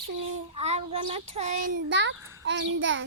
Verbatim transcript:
Actually, I'm gonna turn that and then.